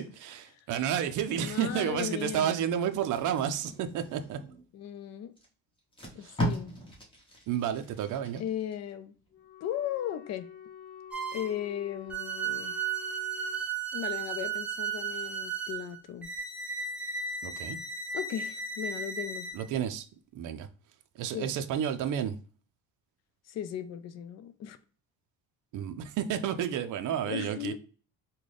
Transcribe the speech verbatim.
No, no era difícil. Madre Lo que pasa es que te estabas yendo muy por las ramas. Mm, sí. Vale, te toca, venga. Eh, uh, ok. Eh, vale, venga, voy a pensar también en un plato. Ok. Ok, venga, lo tengo. ¿Lo tienes? Venga. ¿Es, Sí. es español también? Sí, sí, porque si no... Porque, bueno, a ver, yo aquí